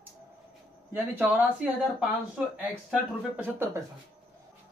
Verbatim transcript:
यानी चौरासी हजार पांच सौ इकसठ रुपये पचहत्तर पैसा।